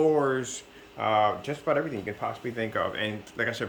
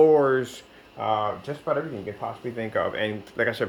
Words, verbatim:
doors, uh, just about everything you can possibly think of. And like I said,